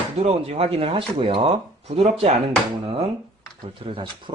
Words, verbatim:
부드러운지 확인을 하시고요. 부드럽지 않은 경우는 볼트를 다시 풀어